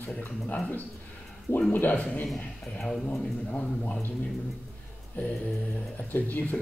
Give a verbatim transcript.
فريق المنافس، والمدافعين يحاولون يمنعون المهاجمين من التسجيل في